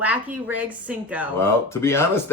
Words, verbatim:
Wacky Rig Cinco. Well, to be honest,